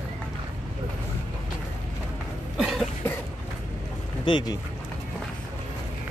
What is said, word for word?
এটাই কি